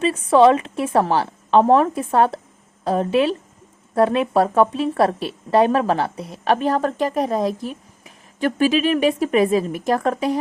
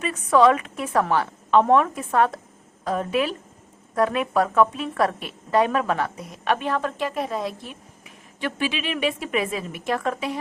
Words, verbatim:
Electric salt के समान amount के साथ डेल करने पर कपलिंग करके डाइमर बनाते हैं। अब यहाँ पर क्या कह रहा है कि जो पिरिडीन बेस के प्रेजेंस में क्या करते हैं,